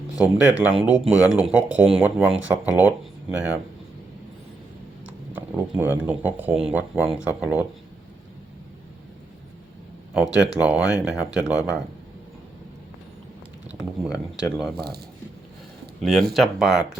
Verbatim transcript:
สมเด็จหลังรูปเหมือนหลวงพ่อคงวัดวังสัพพรสนะครับหลังรูปเหมือนหลวงพ่อคงวัดวังสัพพรสเอาเจ็ดร้อยนะครับเจ็ดร้อยบาทรูปเหมือนเจ็ดร้อยบาทเหรียญจับบาท